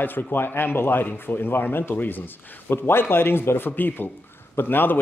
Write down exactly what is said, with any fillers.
Lights require amber lighting for environmental reasons, but white lighting is better for people. But now the